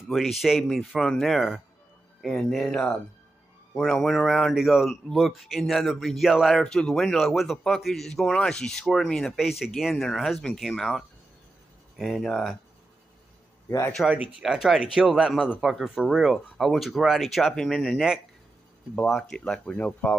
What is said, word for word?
but he saved me from there. And then uh, when I went around to go look in the other, yell at her through the window, like, what the fuck is going on? She scored me in the face again. Then her husband came out. And, uh, yeah, I tried to I tried to kill that motherfucker for real. I went to karate chop him in the neck. He blocked it like with no problem.